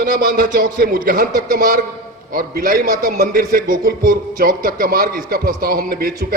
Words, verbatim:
बांधा चौक से मुजगहान तक का मार्ग और बिलाई माता मंदिर से गोकुलपुर चौक तक का मार्ग, इसका प्रस्ताव हमने भेज चुका है।